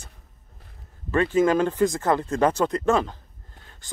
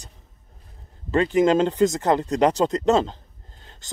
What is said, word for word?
breaking them in the physicality. That's what it done.